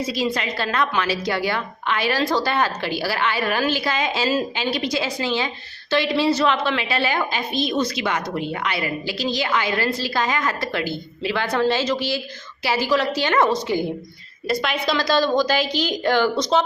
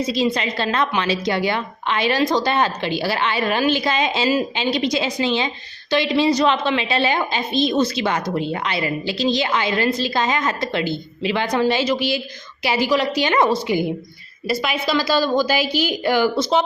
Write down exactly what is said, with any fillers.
किसी की इंसल्ट करना अपमानित किया गया। आयरन्स होता है हथकड़ी, अगर आयरन लिखा है एन एन के पीछे एस नहीं है तो इट मीन्स जो आपका मेटल है एफ ई उसकी बात हो रही है आयरन, लेकिन ये आयरन्स लिखा है हथकड़ी। मेरी बात समझ में आई, जो कि एक कैदी को लगती है ना उसके लिए। डिस्पाइस का मतलब होता है कि उसको